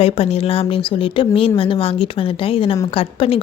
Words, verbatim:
Fry பண்ணிடலாம் அப்படின்னு சொல்லிட்டு மீன் வந்து வாங்கிட்டு வந்துட்டேன். இதை நம்ம கட் பண்ணி